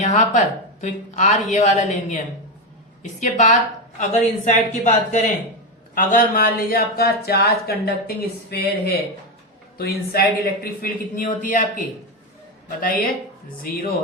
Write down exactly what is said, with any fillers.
यहाँ पर तो आर ये वाला लेंगे हम। इसके बाद अगर इनसाइड की बात करें, अगर मान लीजिए आपका चार्ज कंडक्टिंग स्फीयर है तो इनसाइड इलेक्ट्रिक फील्ड कितनी होती है आपकी, बताइए, जीरो।